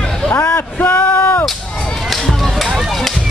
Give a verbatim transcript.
Cazzo!